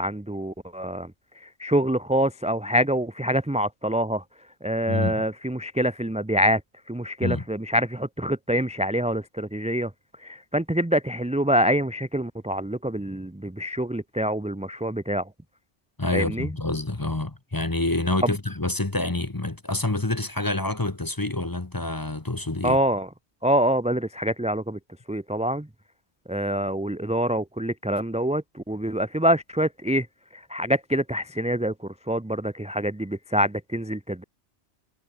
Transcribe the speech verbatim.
عنده آه، شغل خاص او حاجه وفي حاجات معطلاها، مم. آه، في مشكله في المبيعات، في مشكله مم. في مش عارف يحط خطه يمشي عليها ولا استراتيجيه. فانت تبدا تحل له بقى اي مشاكل متعلقه بال... ب- بالشغل بتاعه بالمشروع بتاعه. ايوه فاهمني؟ فهمت قصدك، اه يعني ناوي طب تفتح، بس انت يعني مت- اصلا بتدرس حاجه لها علاقه بالتسويق ولا انت تقصد ايه؟ اه اه اه بدرس حاجات ليها علاقه بالتسويق طبعا، آه، والإدارة وكل الكلام دوت. وبيبقى فيه بقى شوية إيه، حاجات كده تحسينية زي كورسات برضك. الحاجات دي بتساعدك تنزل